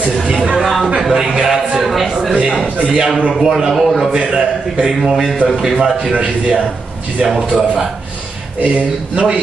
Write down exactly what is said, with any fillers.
Lo ringrazio e gli auguro buon lavoro per, per il momento in cui immagino ci sia, ci sia molto da fare. E noi